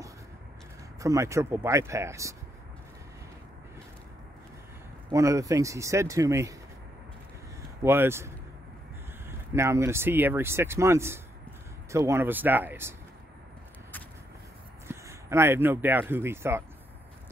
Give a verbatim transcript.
from my triple bypass. One of the things he said to me was, now I'm going to see you every six months till one of us dies. And I have no doubt who he thought